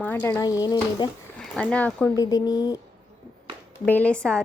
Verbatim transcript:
ಮಾಡೋಣ. ಏನೇನಿದೆ, ಅನ್ನ ಹಾಕ್ಕೊಂಡಿದ್ದೀನಿ, ಬೇಳೆ ಸಾರು,